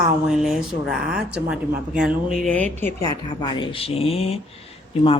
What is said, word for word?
ပါဝင်လဲဆိုတာကျမဒီမှာပကံလုံးလေးတွေထည့်ပြထားပါတယ်ရှင်ဒီမှာ